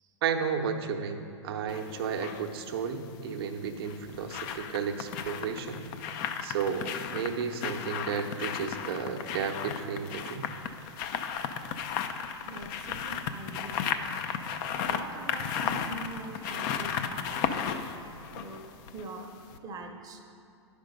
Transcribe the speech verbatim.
I know what you mean. I enjoy a good story, even within philosophical exploration. So maybe something that bridges the gap between the two. Yes, I agree. I was thinking of something more philo- philosophical.